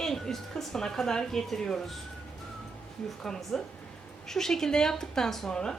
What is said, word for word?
en üst kısmına kadar getiriyoruz yufkamızı. Şu şekilde yaptıktan sonra